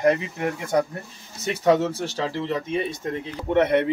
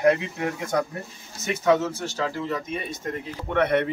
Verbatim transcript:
Heavy trail के साथ में सिक्स थाउजेंड से स्टार्टिंग हो जाती है। इस तरीके का पूरा हैवी